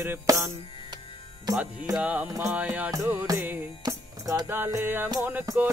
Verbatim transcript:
প্রাণ বাঁধিয়া মায়া ডোরে কাদালে এমন করে।